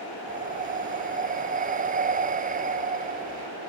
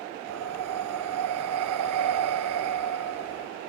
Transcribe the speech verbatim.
(no speech)